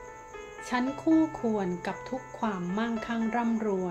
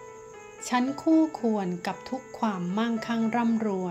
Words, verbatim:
ฉันคู่ควรกับทุกความมั่งคั่งร่ำรวย